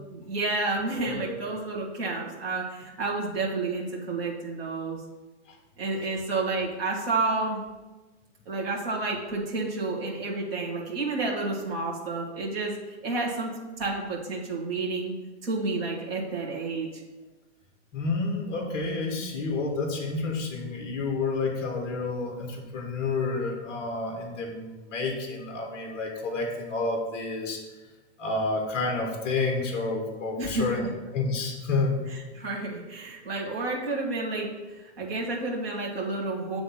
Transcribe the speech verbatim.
Yeah, man, like those little caps. I I was definitely into collecting those. And and so like I saw like I saw like potential in everything. Like even that little small stuff. It just it had some type of potential meaning to me like at that age. Mm, okay, I see. Well, that's interesting. You were like a little entrepreneur uh, in the making. I mean, like collecting all of these uh, kind of things or of certain things. Right. Like or it could have been like I guess I could have been like a little